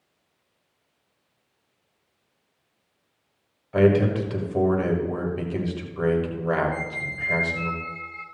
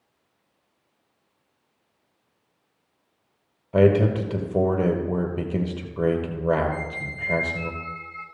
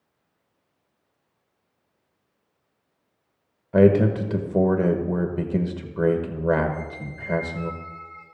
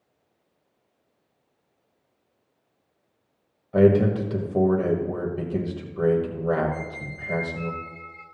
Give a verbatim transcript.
I attempted to forward it where it begins to break in rapids and passing over